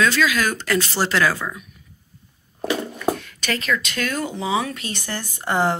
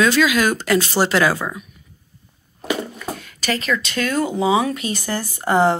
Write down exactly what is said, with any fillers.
Remove your hoop and flip it over. Take your two long pieces of